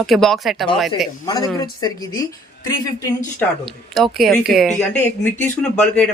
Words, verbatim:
Okay box item లో అయితే మన దగ్గర వచ్చేసరికి ఇది త్రీ ఫిఫ్టీ నుంచి స్టార్ట్ అవుతుంది. ఓకే ఓకే అంటే మీరు తీసుకునే బల్క్ ఐటమ్